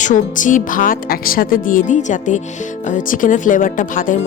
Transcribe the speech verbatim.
সবজি ভাত একসাথে দিয়ে দিই যাতে চিকেনের ফ্লেভারটা ভাতের